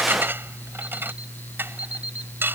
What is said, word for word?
(no speech)